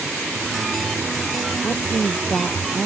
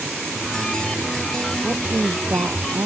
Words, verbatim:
What is that?